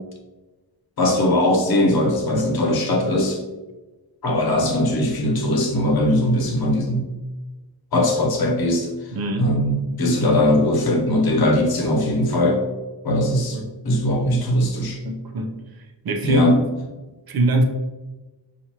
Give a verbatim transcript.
Was du aber auch sehen solltest, weil es eine tolle Stadt ist. Aber da hast du natürlich viele Touristen. Aber wenn du so ein bisschen von diesen Hotspots weggehst, Mhm. ähm, wirst du da deine Ruhe finden. Und in Galizien auf jeden Fall, weil das ist, ist überhaupt nicht touristisch. Ja, cool. Nee, vielen, Ja. vielen Dank.